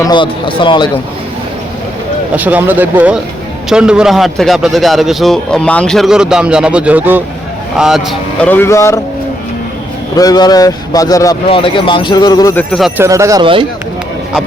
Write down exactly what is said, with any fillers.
ধন্যবাদ। আসসালামু আলাইকুম। দর্শক, আমরা দেখব চণ্ডীপুরা হাট থেকে আপনাদেরকে আরও কিছু মাংসের গরুর দাম জানাবো। যেহেতু আজ রবিবার, রবিবারে বাজারে আপনারা অনেকে মাংসের গরুগুলো দেখতে চাচ্ছেন। এটা কার ভাই?